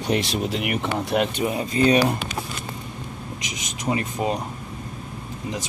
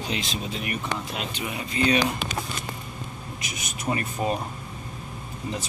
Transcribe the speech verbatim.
Replace it with the new contactor I have here, which is twenty-four, and that's